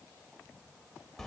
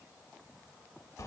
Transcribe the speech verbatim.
(no speech)